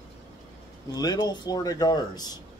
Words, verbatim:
Little Florida gars.